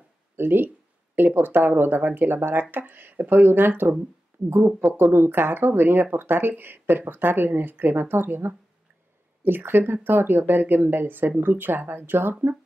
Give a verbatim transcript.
lì, le portavano davanti alla baracca e poi un altro gruppo con un carro veniva a portarli per portarli nel crematorio, no? Il crematorio a Bergen-Belsen bruciava giorno